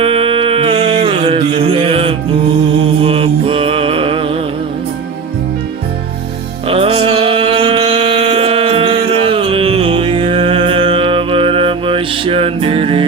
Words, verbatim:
Di hadiratmu Bapa, haleluya, Bapa sendiri.